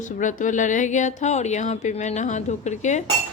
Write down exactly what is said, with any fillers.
व्रत वाला रह गया था और यहाँ पे मैं नहा धो करके